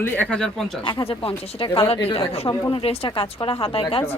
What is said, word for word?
এক হাজার পঞ্চাশ। এক হাজার পঞ্চাশ এটা কালার, এটা সম্পূর্ণ ড্রেসটা কাজ করা, হাতায় কাজ।